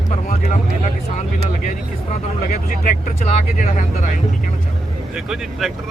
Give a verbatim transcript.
ਭਰਵਾਂ ਜਿਹੜਾ ਮੇਲਾ ਕਿਸਾਨ ਮੇਲਾ ਲੱਗਿਆ ਜੀ, ਕਿਸ ਤਰ੍ਹਾਂ ਤੁਹਾਨੂੰ ਲੱਗਿਆ? ਤੁਸੀਂ ਟਰੈਕਟਰ ਚਲਾ ਕੇ ਜਿਹੜਾ ਹੈ ਅੰਦਰ ਆਏ ਹੋ, ਕੀ ਕਹਿਣਾ ਚਾਹੁੰਦੇ? ਦੇਖੋ ਜੀ, ਟਰੈਕਟਰ